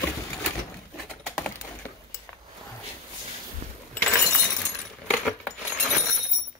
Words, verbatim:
(no speech)